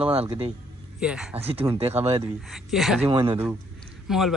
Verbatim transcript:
Teman-teman gede. Ya. Asih tunte kabar bi. Ya. Asih mau nudu. Mau